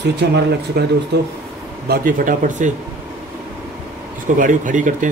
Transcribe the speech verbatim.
Switch हमारा लग चुका है दोस्तों। बाकी फटाफट से इसको गाड़ी को खड़ी करते हैं।